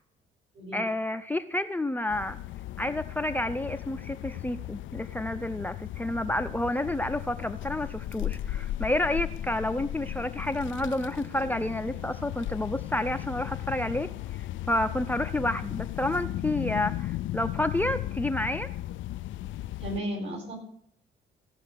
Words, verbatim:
آه في فيلم آه عايزه اتفرج عليه اسمه سيكو سيكو، لسه نازل في السينما، بقاله هو نازل بقاله فتره بس انا ما شفتوش. ما ايه رايك لو انتي مش وراكي حاجه النهارده ونروح نتفرج عليه؟ انا لسه اصلا كنت ببص عليه عشان اروح اتفرج عليه، فكنت هروح لوحدي، بس طالما انتي آه، لو فاضيه تيجي معايا. تمام اصلا.